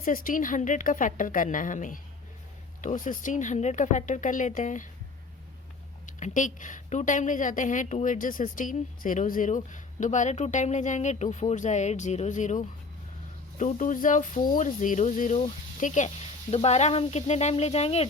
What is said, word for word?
Sixteen hundred का factor करना है हमें, तो सिक्सटीन हंड्रेड का फैक्टर कर लेते हैं। ठीक, टू टाइम ले जाते हैं, टू एट जा सिक्सटीन, ज़ीरो ज़ीरो, दोबारा टू टाइम ले जाएंगे, टू फोर जा eight, zero zero, to to जा फोर, ज़ीरो ज़ीरो। ठीक है, दोबारा हम कितने टाइम ले जाएंगे,